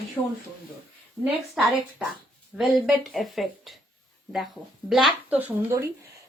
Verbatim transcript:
ভীষণ সুন্দর। নেক্সট আরেকটা ভেলভেট এফেক্ট, দেখো ব্ল্যাক তো সুন্দরই,